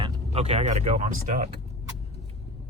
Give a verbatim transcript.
Okay, I gotta go. I'm stuck.